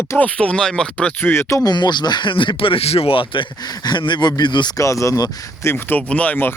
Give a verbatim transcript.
просто в наймах працює, тому можна не переживати, не в обіду сказано тим, хто в наймах